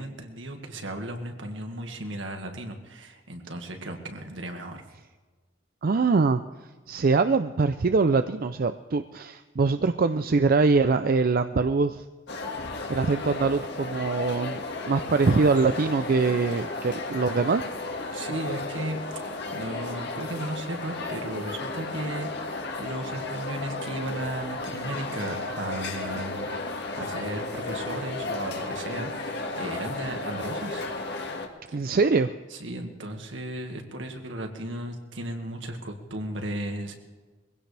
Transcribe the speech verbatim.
entendido que se habla un español muy similar al latino, entonces creo que me vendría mejor. Ah, se habla parecido al latino. O sea, tú, vosotros consideráis el, el andaluz, el acento andaluz como más parecido al latino que, que los demás. Sí, es que eh, puede no serlo, pero resulta que los españoles que iban a América a, a ser profesores o lo que sea, eh, eran de andaluces. ¿En serio? Sí, entonces es por eso que los latinos tienen muchas costumbres